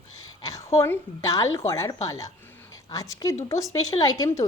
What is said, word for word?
এখন ডাল করার পালা। আজকে দুটো স্পেশাল আইটেম তৈরি